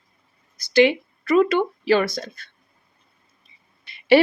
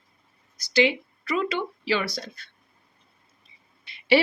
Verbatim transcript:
Stay true to yourself.